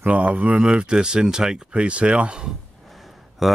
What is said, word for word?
Right, I've removed this intake piece here.